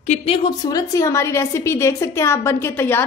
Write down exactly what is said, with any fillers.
कितनी खूबसूरत सी हमारी रेसिपी देख सकते हैं आप बनके तैयार